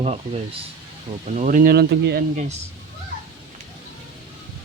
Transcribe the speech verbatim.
Kuha ko guys. So panoorin nyo lang tugian guys.